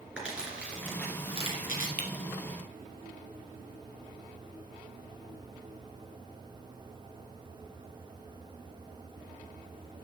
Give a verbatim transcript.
(no speech)